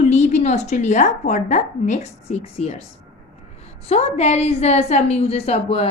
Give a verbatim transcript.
live in Australia for the next six years. So there is uh, some uses of uh,